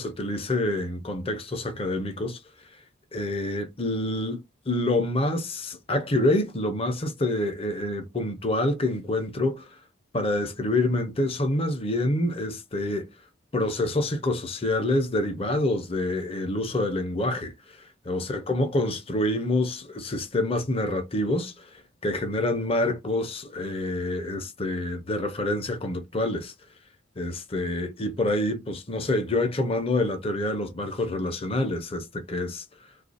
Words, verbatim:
se utilice en contextos académicos, eh, lo más accurate, lo más este, eh, eh, puntual que encuentro para describir mente son más bien este, procesos psicosociales derivados del uso del lenguaje. O sea, cómo construimos sistemas narrativos que generan marcos eh, este, de referencia conductuales. Este, y por ahí, pues no sé, yo he hecho mano de la teoría de los marcos relacionales, este, que es